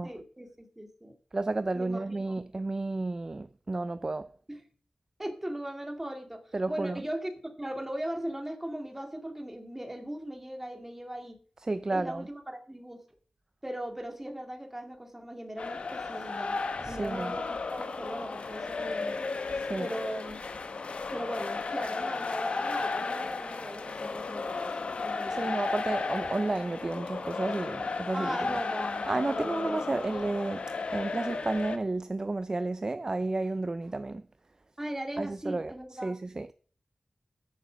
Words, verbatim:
Sí, sí, sí, sí, sí. Plaza Me Cataluña es mi, imagino. es mi... No, no puedo, Es tu lugar menos favorito. te lo Bueno, juro. yo es que, claro, cuando voy a Barcelona es como mi base porque mi- mi- el bus me llega y me lleva ahí. Sí, Es la claro. última parada de mi bus. Pero, pero sí es verdad que cada vez me cuesta más. Y en verano es que sí, en Sí, verano me cuesta más Barcelona porque es súper grande. sí. Pero, pero bueno, claro, no, la verdad, no, a mí me, me siempre se me pasa, Sí, no, tranquilamente. aparte on- online me piden muchas cosas y es Ah, es facilísimo. verdad, Ah, es no, tengo uno verdad. más, el de, en Plaza España, en el centro comercial ese, ahí hay un Druni también. Ah, en A arena ese solo sí, voy. es Sí, verdad. sí, sí.